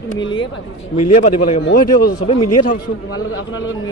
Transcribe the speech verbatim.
মিলিয়ে পাতিব মিলিয়ে পাতিব লাগে মই হেতু কৈছো সবে মিলিয়ে থাকছুন তোমালোক আপোনালোক